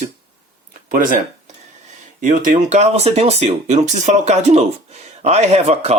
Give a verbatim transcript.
Por exemplo, eu tenho um carro, você tem o seu. Eu não preciso falar o carro de novo. I have a car.